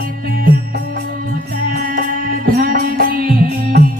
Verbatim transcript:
धरने